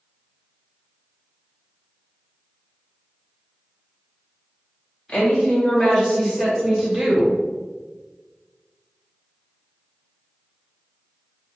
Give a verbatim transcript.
Anything your majesty sets me to do.